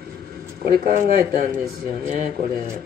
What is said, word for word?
これ考えたんですよね、これ。